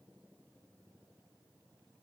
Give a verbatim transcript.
(no speech)